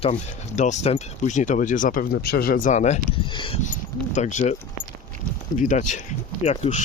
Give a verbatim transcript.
tam dostęp, później to będzie zapewne przerzedzane, także widać, jak już